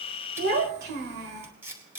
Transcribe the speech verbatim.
Your turn.